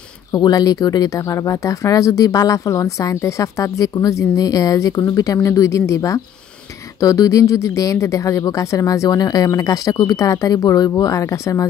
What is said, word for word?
ওগুলা লিকুইডে দিতে পারবা। তো আপনারা যদি বালা ফলন চান তো সপ্তাহ যে কোনো জিনিস যে কোনো ভিটামিনে দুই দিন দিবা। তো দুই দিন যদি দেন তো দেখা যাব গাছের মাঝে অনেক মানে গাছটা খুবই তাড়াতাড়ি বড় হইব আর গাছের মাঝে